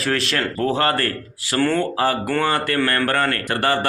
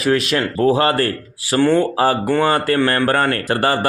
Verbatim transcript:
association Boha ਦੇ ਸਮੂਹ ਆਗੂਆਂ ਅਤੇ ਮੈਂਬਰਾਂ ਨੇ ਸਰਦਾਰ